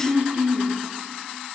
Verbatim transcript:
(no speech)